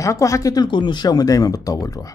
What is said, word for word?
هاكو حكيت لكم انه الشاومي دائما بتطول روح.